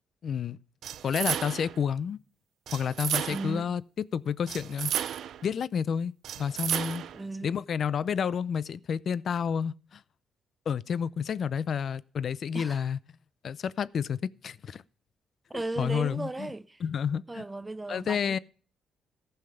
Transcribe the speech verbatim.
Ừm, có lẽ là tao sẽ cố gắng, hoặc là tao vẫn sẽ cứ ờ, tiếp tục với câu chuyện ờ, viết lách này thôi. Và xong đến một ngày nào đó biết đâu đúng không? Mày sẽ thấy tên tao ờ, ở trên một cuốn sách nào đấy và ở đấy sẽ ghi là ờ, xuất phát từ sở thích. Ừ, Hỏi đấy thôi đúng đúng rồi đấy. không? Thôi được rồi, bây Ờ, giờ bắn. thế